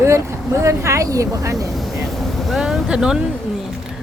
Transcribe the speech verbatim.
มือมือขายอีกบ่คะเนี่ยเบิ่งถนนนี่